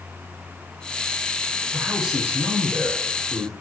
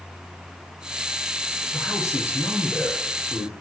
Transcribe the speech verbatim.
The house is yonder.